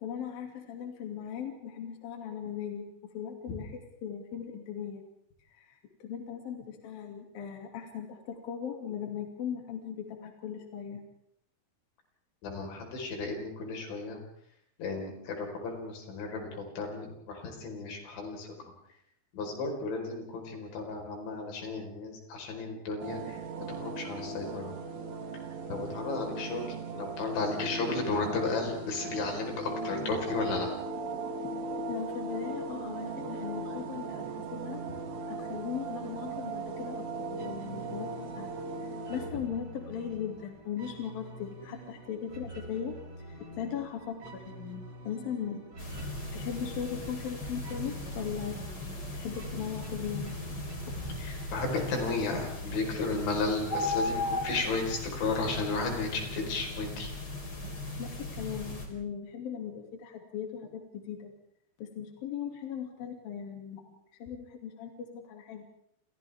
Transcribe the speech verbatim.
طالما عارفة أسلم في الميعاد باحب أشتغل على مزاجي وفي الوقت اللي أحس فيه بالإنتاجية. طب أنت مثلًا بتشتغل آآ أحسن تحت رقابة والّا لمّا يكون ما حدش بيتابعك كل شوية؟ لمّا ما حدش يراقبني كل شوية، لإن الرقابة المستمرة بتوترني وباحس إني مش محل ثقة، بس برضه لازم يكون في متابعة عامة علشان الناس عشان الدنيا ما تخرجش عن السيطرة. لو اتعرض عليك شغل لو اتعرض عليك الشغل بمرتب أقل بس بيعلمك أكتر توافقي والّا لأ؟ لو في البداية آه أوافق، لإن الخبرة اللي هاكتسبها هتخلّيني لمّا أطلب بعد كده أطلب يعني مرتب أعلى، بس لو المرتب قليل جدًا ومش مغطي حتى احتياجاتي الأساسية ساعتها هافكر يعني أنت مثلًا تحب الشغل يكون فيه روتين ثابت والّا تحب تنوّع في اليوم؟ باحب التنويع بيكسر الملل بس لازم يكون في شوية استقرار عشان الواحد ما يتشتتش، وأنتِ؟ نفس الكلام، يعني باحب لمّا يبقى في تحديات وحاجات جديدة، بس مش كل يوم حاجة مختلفة يعني بيخلّي الواحد مش عارف يثبت على حاجة.